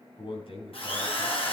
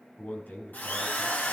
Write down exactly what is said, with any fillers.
For one thing, the